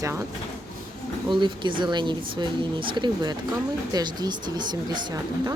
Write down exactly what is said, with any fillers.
Оливки зелені від своєї лінії з креветками, теж двісті вісімдесят грам.